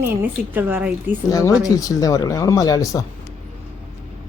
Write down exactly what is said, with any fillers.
എന്നെ സിക്കൽ വെറൈറ്റീസ് ഞങ്ങൾ ചിൽച്ചിൽ ഞങ്ങൾ മലയാളീസാ